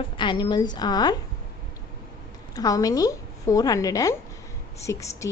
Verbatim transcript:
animals are how many? four hundred sixty.